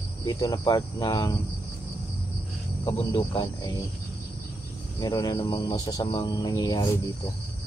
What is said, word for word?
dito na part ng kabundukan ay meron na namang masasamang nangyayari dito.